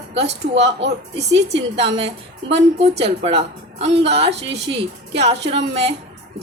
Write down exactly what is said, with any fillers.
कष्ट हुआ और इसी चिंता में वन को चल पड़ा। अंगार ऋषि के आश्रम में